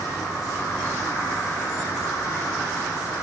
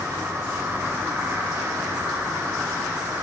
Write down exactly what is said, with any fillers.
(no speech)